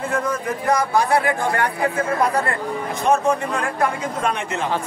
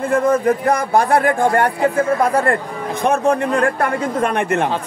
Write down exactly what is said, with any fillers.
যেটা বাজার রেট হবে আজকের বাজার রেট সর্বনিম্ন রেটটা আমি কিন্তু জানাই দিলাম।